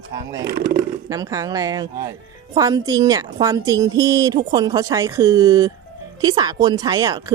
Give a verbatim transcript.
ค้างแรงน้ำค้างแรงใช่ความจริงเนี่ยความจริงที่ทุกคนเขาใช้คือที่สากลใช้อ่ะ